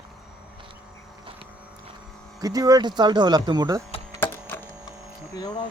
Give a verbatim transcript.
किती वेळ चालू ठेवावं लागतं मोटर? एवढा